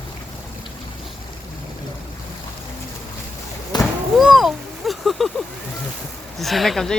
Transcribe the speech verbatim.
우와! 쟤네 깜짝이야.